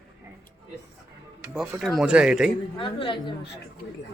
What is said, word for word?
বাফেটের মজা এটাই।